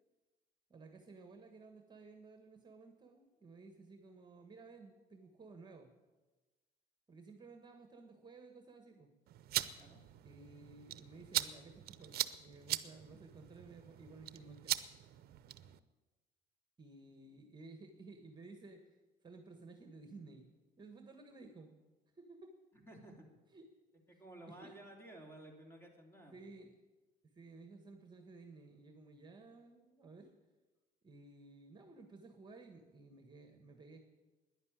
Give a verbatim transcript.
a la casa de mi abuela, que era donde estaba viviendo él en ese momento, y me dice así como, mira, ven, tengo un juego nuevo. Porque siempre me andaba mostrando juegos y cosas así, pues. Y me dice, mira, este es tu juego. Y me muestra, me muestra el control y me pone el signo. Y, y, y me dice, salen personajes de Disney. Eso fue todo lo que me dijo. Es que es como lo más llamativo, para los que no cachan nada. Sí, sí, me dijo, salen personajes de Disney. Y yo como, ya, a ver. Y nada, bueno, empecé a jugar y, y me, quedé, me pegué.